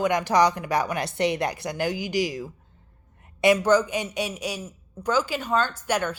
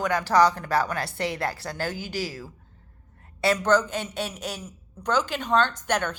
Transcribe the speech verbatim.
what I'm talking about when I say that, because I know you do. And broke and, and, and broken hearts that are